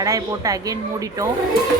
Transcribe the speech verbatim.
கடாயை போட்டு அகைன் மூடிட்டோம்.